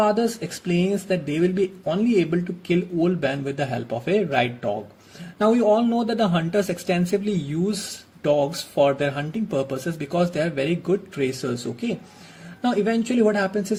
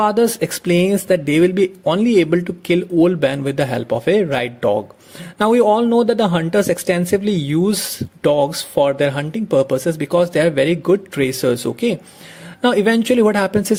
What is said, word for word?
Fathers explains that they will be only able to kill old Ben with the help of a right dog. Now we all know that the hunters extensively use dogs for their hunting purposes because they are very good tracers. Okay. Now eventually what happens is